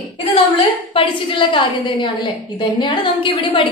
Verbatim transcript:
ഇത് നമ്മള് പഠിച്ചിട്ടുള്ള കാര്യം തന്നെയാണ് അല്ലെ. ഇത് തന്നെയാണ് നമുക്ക് ഇവിടെ പഠിക്കുന്നത്.